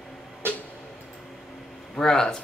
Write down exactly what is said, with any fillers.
Bruh, that's